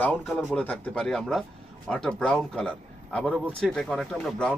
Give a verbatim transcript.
Brown colour বলে থাকতে পারি আমরা, অনেকটা ব্রাউন কালার। আবারও বলছি এটাকে অনেকটা আমরা ব্রাউন